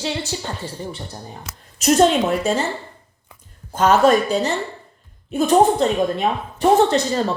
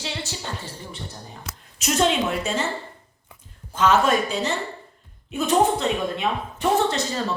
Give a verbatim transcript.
일 치 파트에서 배우셨잖아요. 주절이 뭘 때는? 과거일 때는 이거 종속절이거든요. 종속절 시제는 뭐